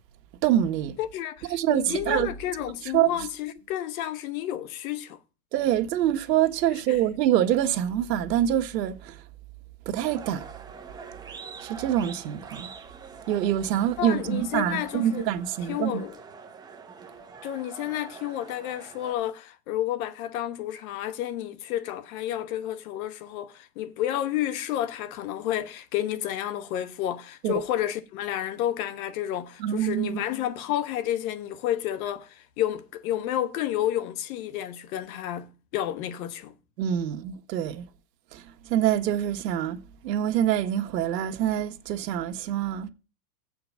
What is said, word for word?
动力。但是但是你今天的呃，这种情说况其实更像是你有需求。对，这么说确实我是有这个想法，但就是不太敢，是这种情况。有有想有想那你现法，但是不在就是敢行动。听我，就是你现在听我大概说了，如果把它当主场，而且你去找他要这颗球的时候，你不要预设他可能会给你怎样的回复，就对，或者是你们俩人都尴尬这种，就是你嗯，完全抛开这些，你会觉得有有没有更有勇气一点去跟他要那颗球？嗯，对。现在就是想，因为我现在已经回来了，现在就想希望